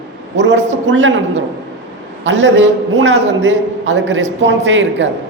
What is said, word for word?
ஒரு வருஷத்துக்குள்ளே நடந்துடும். அல்லது மூணாவது வந்து அதுக்கு ரெஸ்பான்ஸே இருக்காது.